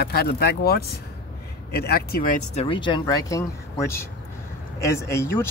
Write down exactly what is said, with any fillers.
I pedal backwards, it activates the regen braking, which is a huge